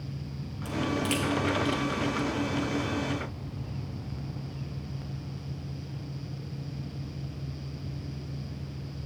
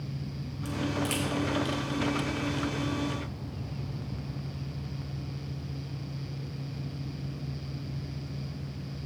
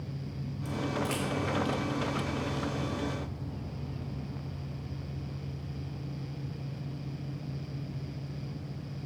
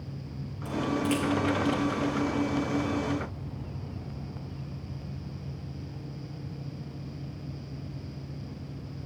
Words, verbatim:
(no speech)